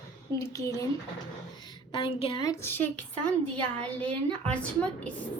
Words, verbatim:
Şimdi gelin. Ben gerçekten diğerlerini açmak istiyorum.